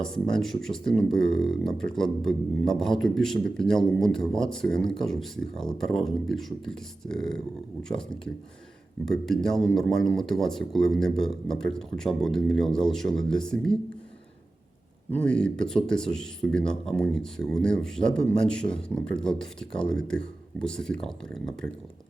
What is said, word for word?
Меншу частину би, наприклад, би набагато більше би підняло мотивацію, я не кажу всіх, але переважно більшу кількість учасників би підняло нормальну мотивацію, коли вони би, наприклад, хоча б один мільйон залишили для сім'ї, ну і п'ятсот тисяч собі на амуніцію. Вони вже б менше, наприклад, втікали від тих бусифікаторів, наприклад.